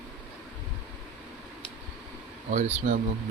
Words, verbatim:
और इसमें हम लोग